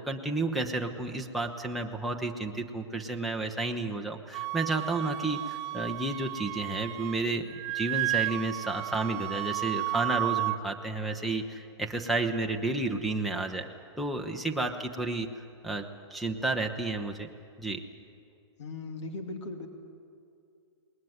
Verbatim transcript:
Continue कैसे रखूँ इस बात से मैं बहुत ही चिंतित हूँ, फिर से मैं वैसा ही नहीं हो जाऊँ। मैं चाहता हूँ ना कि अ, ये जो चीज़ें हैं वो मेरे जीवन शैली में शा शामिल हो जाए, जैसे खाना रोज़ हम खाते हैं वैसे ही एक्सरसाइज़ मेरे डेली रूटीन में आ जाए। तो इसी बात की थोड़ी अ, चिंता रहती है मुझे। जी। हुँ, देखिए बिल्कुल, बिल